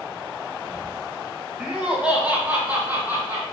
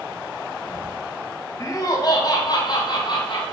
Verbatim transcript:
(no speech)